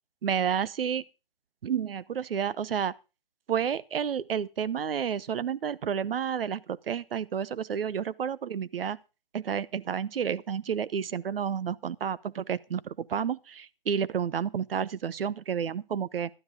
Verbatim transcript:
Me da así, me da curiosidad, o sea, fue el el tema de solamente del problema de las protestas y todo eso que se dio. Yo recuerdo porque mi tía estaba en estaba en Chile, ellos están en Chile y siempre nos nos contaba, pues, porque nos preocupábamos y le preguntábamos cómo estaba la situación, porque veíamos como que